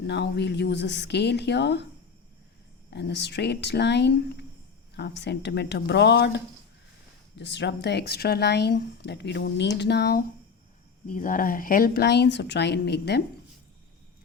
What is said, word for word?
Now we'll use a scale here and a straight line, half centimeter broad. Just rub the extra line that we don't need now. These are our help lines, so try and make them